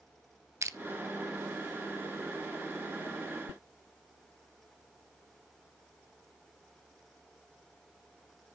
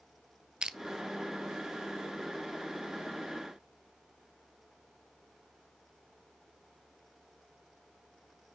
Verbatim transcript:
(no speech)